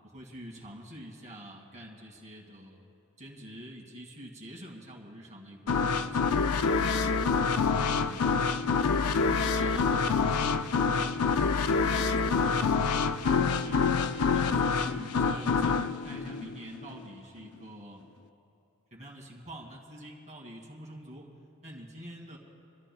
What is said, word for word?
我会去尝试一下干这些的兼职，以及去节省一下我日常的一部看一下明年到底是一个什么样的情况，那资金到底充不充足？那你今天的